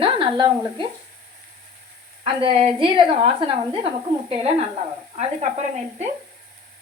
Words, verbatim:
நல்லா உங்களுக்கு அந்த ஜீரக வாசனை வந்து நமக்கு முட்டையில் நல்லா வரும். அதுக்கப்புறமேட்டு